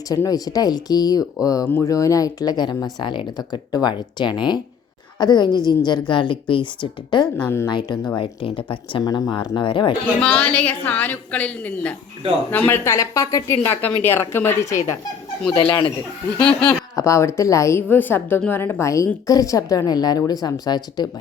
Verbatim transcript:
വെളിച്ചെണ്ണ ഒഴിച്ചിട്ട് അതിലേക്ക് ഈ മുഴുവനായിട്ടുള്ള ഗരം മസാലയുടെ ഇതൊക്കെ ഇട്ട് വഴറ്റണേ. അത് കഴിഞ്ഞ് ജിഞ്ചർ ഗാർലിക് പേസ്റ്റ് ഇട്ടിട്ട് നന്നായിട്ടൊന്ന് വഴറ്റി അതിൻ്റെ പച്ചമണം മാറുന്ന വരെ വഴറ്റി. ഹിമാലയ സാനുക്കളിൽ നിന്ന് നമ്മൾ തലപ്പാക്കട്ടി ഉണ്ടാക്കാൻ വേണ്ടി ഇറക്കുമതി ചെയ്ത മുതലാണിത്. അപ്പോൾ അവിടുത്തെ ലൈവ് ശബ്ദം എന്ന് പറയുന്നത് ഭയങ്കര ശബ്ദമാണ്. എല്ലാവരും കൂടി സംസാരിച്ചിട്ട്